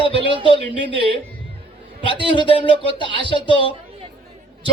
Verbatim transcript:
వెలుగులతో నిండింది. ప్రతి హృదయంలో కొత్త ఆశలతో